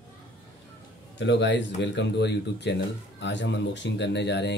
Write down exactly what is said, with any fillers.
Hello guys, welcome to our YouTube channel. आज हम unboxing करने जा रहे हैं